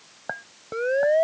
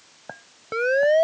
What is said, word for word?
(no speech)